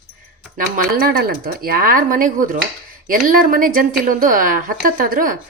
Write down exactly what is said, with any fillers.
ನಮ್ಮ ಮಲೆನಾಡಲ್ಲಂತೂ ಯಾರ ಮನೆಗೆ ಹೋದ್ರು ಎಲ್ಲರ ಮನೆ ಜಂತಿಲ್ಲೊಂದು ಹತ್ತತ್ತಾದರೂ